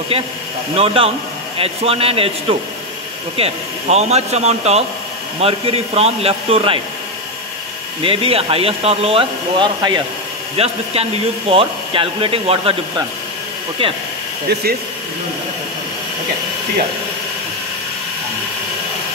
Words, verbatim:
Okay, note down H one and H two. Okay, how much amount of mercury from left to right? Maybe highest or lower, lower or highest. Just this can be used for calculating what is the difference. Okay, this is okay. See here.